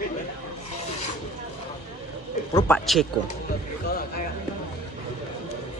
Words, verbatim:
Puro Pacheco.